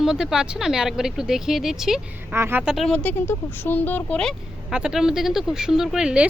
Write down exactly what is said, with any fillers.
মধ্যে পাচ্ছেন, আমি আরেকবার একটু দেখিয়ে দিচ্ছি। আর হাতাটার মধ্যে কিন্তু খুব সুন্দর করে হাতাটার মধ্যে কিন্তু খুব সুন্দর করে লেস